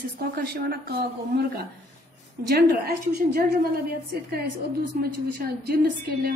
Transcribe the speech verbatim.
कोकर काक मुर्गा जेंडर अच्छे वुचान जेंडर मतलब ये उर्दूस मज वुचान जिन्स के